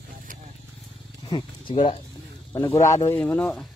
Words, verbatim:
Siguro panagurado ini mano.